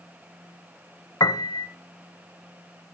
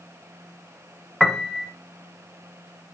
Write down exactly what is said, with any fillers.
(no speech)